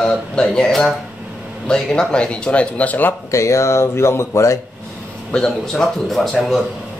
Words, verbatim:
Đẩy nhẹ ra. Đây cái nắp này thì chỗ này chúng ta sẽ lắp cái vi băng mực vào đây. Bây giờ mình cũng sẽ lắp thử cho bạn xem luôn.